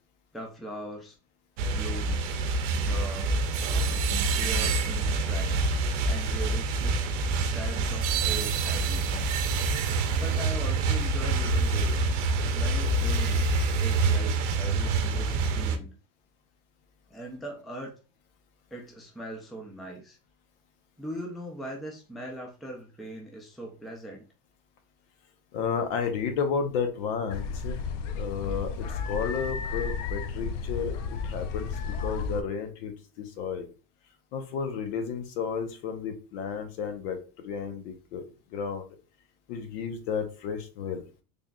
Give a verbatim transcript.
The flowers bloom uh, in air in spring, and they reflect styles of old ideas. But I also enjoy living there. Life there is like everything is clean, and the earth it smells so nice. Do you know why the smell after rain is so pleasant? Uh, I read about that once. Uh, it's called a p- petricture. It happens because the rain hits the soil. Now, for releasing soils from the plants and bacteria in the g- ground, which gives that fresh smell.